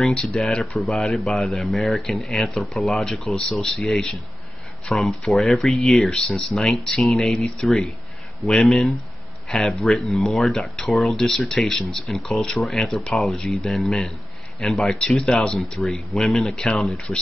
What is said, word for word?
to data provided by the American Anthropological Association. From for every year since nineteen eighty-three, women have written more doctoral dissertations in cultural anthropology than men, and by two thousand three, women accounted for